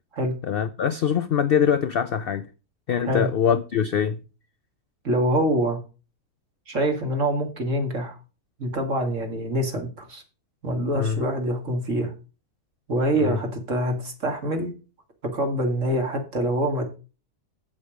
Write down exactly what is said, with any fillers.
حلو. تمام، بس الظروف المادية دلوقتي مش أحسن حاجة. أنت حلو. what you say؟ لو هو شايف إن هو ممكن ينجح، دي طبعا يعني نسب مقدرش مم. الواحد يحكم فيها، وهي مم. هتت- هتستحمل وتتقبل إن هي حتى لو هو ما